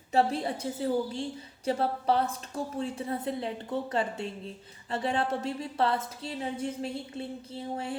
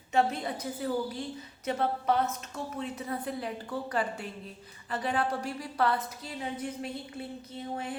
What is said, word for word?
तभी अच्छे से होगी जब आप पास्ट को पूरी तरह से लेट गो कर देंगे। अगर आप अभी भी पास्ट की एनर्जीज़ में ही क्लिंग किए हुए हैं